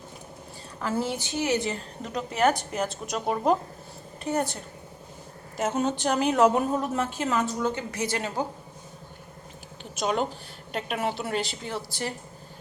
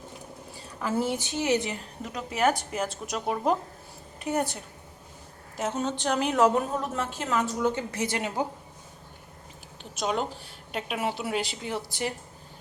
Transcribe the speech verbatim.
আর নিয়েছি এই যে দুটো পেঁয়াজ, পেঁয়াজ কুচো করব, ঠিক আছে। তো এখন হচ্ছে আমি লবণ হলুদ মাখিয়ে মাছগুলোকে ভেজে নেব। তো চলো, এটা একটা নতুন রেসিপি হচ্ছে,